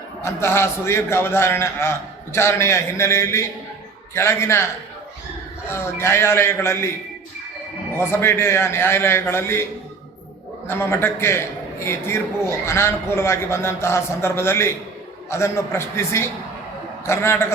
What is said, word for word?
ಅಂತಹ ಸುದೀರ್ಘ ಅವಧಾರಣ ವಿಚಾರಣೆಯ ಹಿನ್ನೆಲೆಯಲ್ಲಿ ಕೆಳಗಿನ ನ್ಯಾಯಾಲಯಗಳಲ್ಲಿ ಹೊಸಪೇಟೆಯ ನ್ಯಾಯಾಲಯಗಳಲ್ಲಿ ನಮ್ಮ ಮಠಕ್ಕೆ ಈ ತೀರ್ಪು ಅನಾನುಕೂಲವಾಗಿ ಬಂದಂತಹ ಸಂದರ್ಭದಲ್ಲಿ ಅದನ್ನು ಪ್ರಶ್ನಿಸಿ ಕರ್ನಾಟಕ